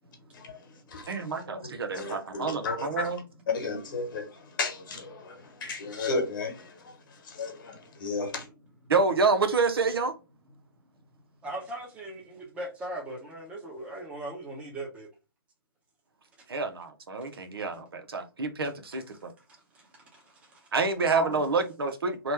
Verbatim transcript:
Eh, mantap sih dari Platang. Oh, lo kamu. Ada ganti. Good, man. Yeah. Yo, young, what you had said, young? I was trying to see if we can get the backside, but man, that's what I ain't gonna lie, we gonna need that bit. Hell no, son. We can't get out no backside. He paid the sixty for. I ain't been having no luck, no street, bro.